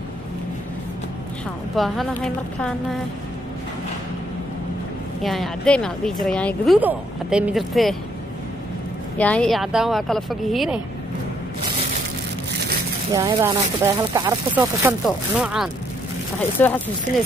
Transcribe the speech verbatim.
waxaan u baahanahay markaana yaanyo cadday maa la dhihi jiray yaanyo gaduud oo cadday ma jirtee yaanyo iyo caddaan waa kala fog yihiine yaanyadaanaan ku dhahay halka carab ka soo kasanto noocaan waxay isoo xasuusinaysaa